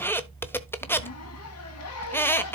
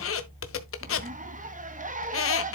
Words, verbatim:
(no speech)